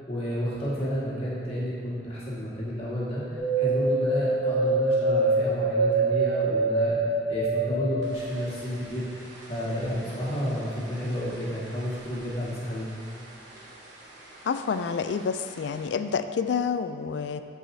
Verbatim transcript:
و واختار فعلًا مكان تاني يكون أحسن من المكان الأول ده، بحيث برضه إن أنا أقدر إن أنا أشتغل على فئة معيّنة تانية، وإن أنا آآ في المكان برضه ما يكونش فيه منافسين كتير، فلأ يعني بصراحة فكرة حلوة أوي يعني، حابب أشكرِك بجد على النصيحة دي. عفوًا على إيه بس، يعني ابدأ كده و